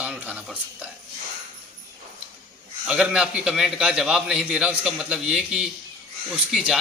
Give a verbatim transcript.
उठाना पड़ सकता है। अगर मैं आपकी कमेंट का जवाब नहीं दे रहा हूँ, इसका मतलब ये कि उसकी जान